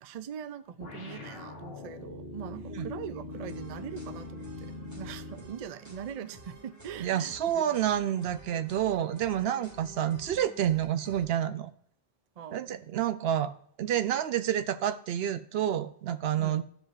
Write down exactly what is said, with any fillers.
初めはなんかほんと見えないなと思ってたけど、まあ、なんかうん。暗いは暗いで慣れるかなと思って。いいんじゃない？慣れるんじゃない？いや、そうなんだけど、でもなんかさ、ずれてんのがすごい嫌なの。ああ、だって、なんか、で、なんでずれたかっていうと、なんかあの、うん。